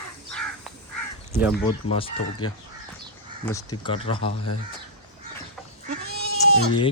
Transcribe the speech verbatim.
यहाँ बहुत मस्त हो गया, मस्ती कर रहा है ये।